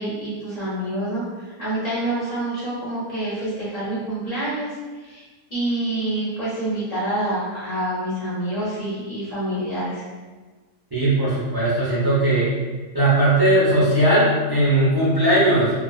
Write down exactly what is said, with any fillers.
y y tus amigos, ¿no? A mí también me gusta mucho como que festejar mi cumpleaños y, pues, invitar a a mis amigos y y familiares. Sí, por supuesto, siento que la parte social en un cumpleaños